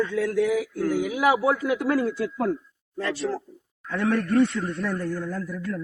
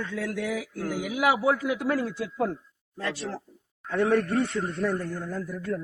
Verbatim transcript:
இருந்து இந்த எல்லா போல்ட் நெட்டுமே நீங்க செக் பண்ணணும் மேக்ஸிமம். அதே மாதிரி கிரீஸ் இருந்துச்சுன்னா இந்த இதெல்லாம் த்ரெட்ல